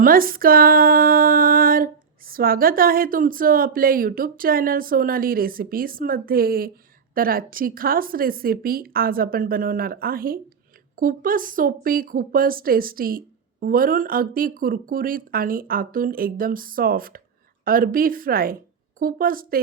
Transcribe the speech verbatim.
नमस्कार, स्वागत आहे तुमचं आपल्या यूट्यूब चॅनल सोनाली रेसिपीजमध्ये। तर आजची खास रेसिपी आज आपण बनवणार आहे खूपच सोपी, खूपच टेस्टी, वरून अगदी कुरकुरीत आणि आतून एकदम सॉफ्ट अरबी फ्राय। खूपच